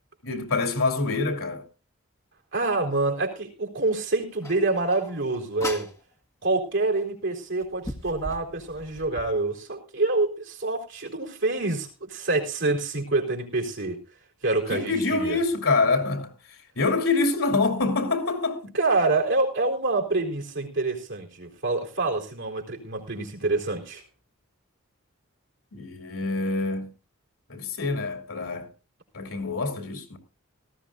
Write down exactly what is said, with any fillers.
Ele parece uma zoeira, cara. Ah, mano, é que o conceito dele é maravilhoso. É, qualquer N P C pode se tornar personagem jogável. Só que a Ubisoft não fez setecentos e cinquenta N P C, que era o que a Quem gente pediu queria. isso, cara? Eu não queria isso, não. Cara, é, é uma premissa interessante. Fala, fala se não é uma, tre- uma premissa interessante. E deve ser, né? Pra, pra quem gosta disso, né?